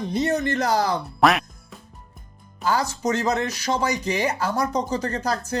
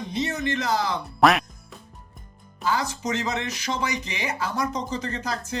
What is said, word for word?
নিয়ে নিলাম। আজ পরিবারের সবাইকে আমার পক্ষ থেকে থাকছে